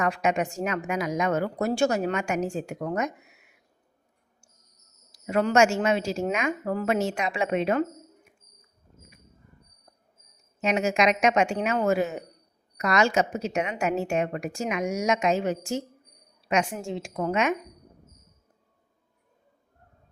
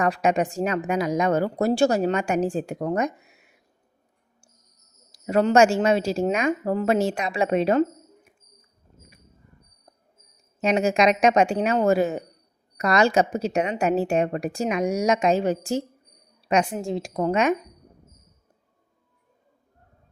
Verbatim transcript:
சாஃப்டாக பிசையணும், அப்போ தான் நல்லா வரும். கொஞ்சம் கொஞ்சமாக தண்ணி சேர்த்துக்கோங்க. ரொம்ப அதிகமாக விட்டுட்டிங்கன்னா ரொம்ப நீத்தாப்பில் போயிடும். எனக்கு கரெக்டாக பார்த்திங்கன்னா ஒரு கால் கப்பு கிட்ட தான் தண்ணி தேவைப்பட்டுச்சு. நல்லா கை வச்சு பிசைஞ்சு விட்டுக்கோங்க.